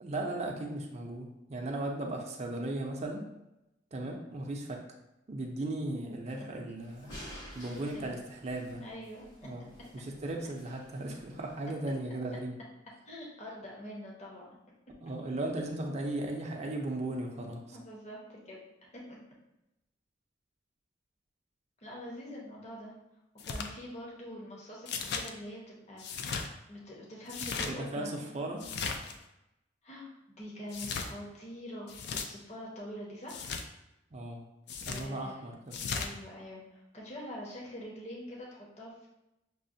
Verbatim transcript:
لا لا لا اكيد مش موجود. يعني انا اوقات ببقى في الصيدليه مثلا، تمام، ومفيش فك، بيديني اللي هي ال- البونبوني بتاع الاستحلام ده. ايوه. اه مش ستريبسز حتى حاجه تانية كده غريبه. أصدق منه طبعا. اه اللي هو انت لازم تاخد اي اي ح- اي بونبوني وخلاص. بالظبط كده. لا، لذيذ الموضوع ده. وكان في برضو المصاص الكبيرة اللي هي بتبقى بت... بتفهمش بيبقى فيها بتقطم. صفاره. دي كانت خطيرة، الصفارة الطويلة دي، صح؟ اه كان لونها ياه. احمر كده. ايوه ايوه. كان في واحدة على شكل رجلين كده، تحطها في